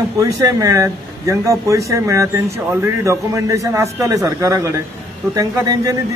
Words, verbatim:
पैसे मेळ्ळ्यात, ज्यांका पैसे मेळ्ळ्यात त्यांचे ऑलरेडी डॉक्युमेंटेशन आसतले सरकारा कडेन, सो तांकां तेंच्यांनी